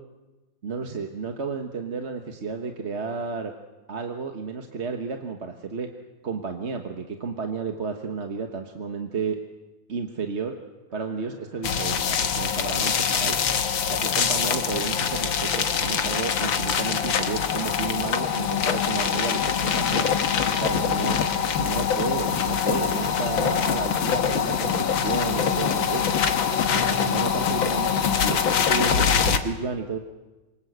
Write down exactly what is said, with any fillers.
No lo sé, no acabo de entender la necesidad de crear algo y menos crear vida como para hacerle compañía, porque ¿qué compañía le puede hacer una vida tan sumamente inferior para un dios? Esto dice nuestra Abraham Capital, que a qué compañía le podríamos hacer nosotros, es algo infinitamente inferior, como si un humano nos intentara una nueva dimensión, no puedo, no puedo, no está a la altura de esa computación, de Big Bang y todo.